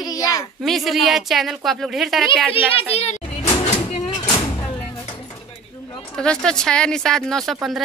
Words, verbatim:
Miss रिया channel को आप लोग ढेर सारा प्यार दिला। तो दोस्तों छाया निषाद नौ सौ पंद्रह